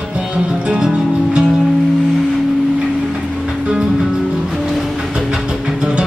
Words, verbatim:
(no speech)